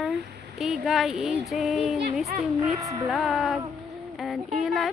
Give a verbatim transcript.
Igay, E J, Misty Meets Vlog, and Eli